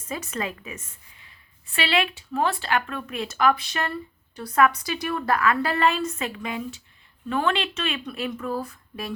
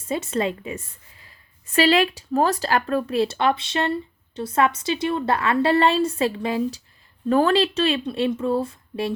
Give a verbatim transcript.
sets like this. Select most appropriate option to substitute the underlined segment. No need to improve, then